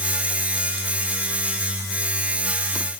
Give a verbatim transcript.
(no speech)